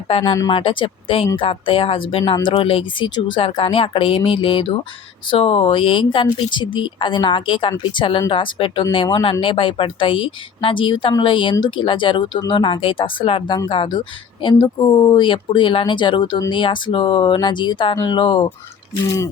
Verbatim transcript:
చెప్పానన్నమాట. చెప్తే ఇంకా అత్తయ్య హస్బెండ్ అందరూ లెగిసి చూసారు కానీ అక్కడ ఏమీ లేదు. సో ఏం కనిపించింది, అది నాకే కనిపించాలని రాసి పెట్టుందేమో, నన్నే భయపడతాయి. నా జీవితంలో ఎందుకు ఇలా జరుగుతుందో నాకైతే అస్సలు అర్థం కాదు. ఎందుకు ఎప్పుడు ఇలానే జరుగుతుంది, అసలు నా జీవితంలో